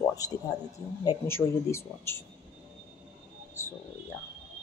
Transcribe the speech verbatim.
Watch दिखा देती हूँ. Let me show you this watch. सो या